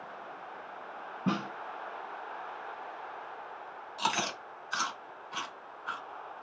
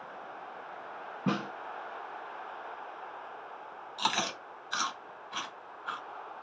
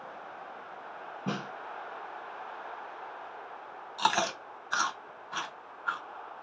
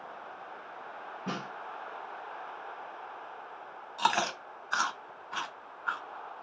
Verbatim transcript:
(no speech)